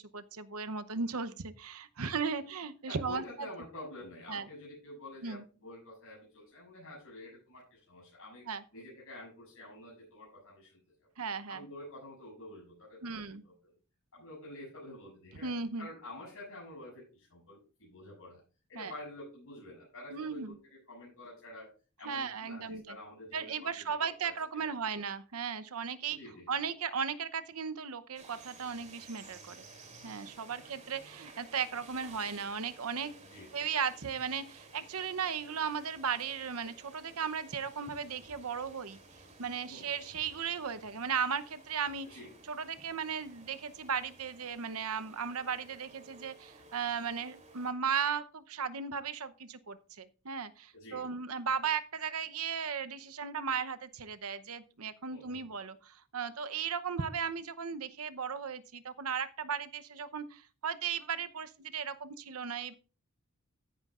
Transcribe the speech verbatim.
করছে, বইয়ের মতন চলছে। মানে হ্যাঁ, বইটাতে সংস্থাটা আমার প্রবলেম নাই। হ্যাঁ। আমাকে যদি কেউ বলে যে হুম। আ বইয়ের কথায় আমি চলছি, আমি বলি, "হ্যাঁ, চলি। এটা তোমার কি সমস্যা? আমি হ্যাঁ। নিজের টাকায় আর্ন করছি, এমন নয় যে তোমার কথা আমি শুনতে যাব। হ্যাঁ, হ্যাঁ। আমি বইয়ের কথা মতো উঠে বসবো। তাতে তোমার কি হুম। প্রবলেম?" আমি ওপেনলি এভাবে বলে দেই, হ্যাঁ? হুম, হুম। কারণ আমার সাথে আমার ওয়াইফের কি সম্পর্ক, কি বোঝাপড়া, এটা হ্যাঁ। বাইরের লোক তো বুঝবে না। তারা হুম, শুধু হুম। দূর থেকে কমেন্ট করা ছাড়া এমন হ্যাঁ, কিছু না যে একদমই তাই। তারা আমাদের আর জীবনে এবার সবাই কন্ট্রিবিউশন তো করছে। একরকমের হয় না। হ্যাঁ, স অনেকেই জি, জি। অনেকে অনেকের কাছে কিন্তু লোকের কথাটা অনেক বেশি ম্যাটার করে। হ্যাঁ, সবার ক্ষেত্রে এ তো একরকমের হয় না। অনেক, অনেক জি। কেউই আছে মানে অ্যাকচুয়ালি না এগুলো আমাদের বাড়ির মানে ছোট থেকে আমরা যেরকমভাবে দেখে বড় হই, মানে সে হুম। সেইগুলোই হয়ে থাকে। মানে আমার ক্ষেত্রে আমি জি। ছোট থেকে মানে দেখেছি বাড়িতে যে মানে আম আমরা বাড়িতে দেখেছি যে আ মানে মা মা খুব স্বাধীনভাবেই সবকিছু করছে। হ্যাঁ? জি। তো উম বাবা একটা জায়গায় গিয়ে ডিসিশনটা মায়ের হাতে ছেড়ে দেয় যে, "এখন হুম, তুমি হুম। বলো।" আ তো এইরকমভাবে আমি যখন দেখে বড় হয়েছি, তখন আরেকটা বাড়িতে এসে যখন হয়তো এই বাড়ির পরিস্থিতিটা এরকম ছিল না। এই